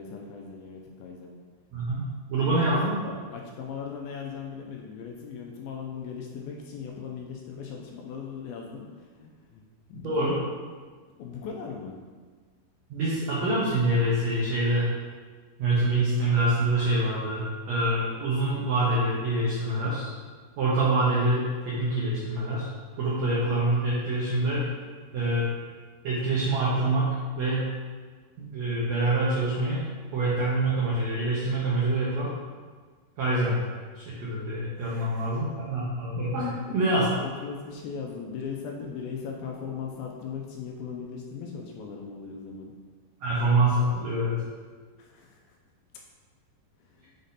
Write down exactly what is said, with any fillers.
Enterprise'de yönetim Kaizen. Gruba ne yazdın? Açıklamalarda ne yazacağımı bilemedim. Yönetim, yönetim alanını geliştirmek için yapılan iyileştirme çalışmalarını yazdım. Doğru. O bu kadar mı? Biz hatırlar mısın Y V S'yi şeyde yönetim bilgisinin dersinde şey vardı. Ee, uzun vadeli iyileştirmeler, orta vadeli teknik iyileştirmeler, grupla yapılan etkileşimde e, etkileşimi arttırmak ve e, beraber çalışmayı kuvvetlendirmek amacıyla, iyileştirmek amacıyla yapılan Kaizen şekilde yazmam lazım. Ne yazdın? Bir şey yazdım. Bireysel, bireysel performans arttırmak için yapılan iyileştirme çalışmaları mı oluyor o zaman? Performans arttırıyor, evet.